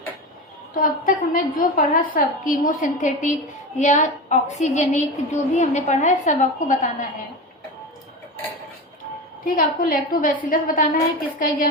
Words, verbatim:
तो अब तक हमने जो पढ़ा सब कीमोसिंथेटिक या ऑक्सीजेनिक जो भी हमने पढ़ा है सब आपको बताना है। ठीक, आपको लैक्टोबैसिलस बताना है, किसका एग्जाम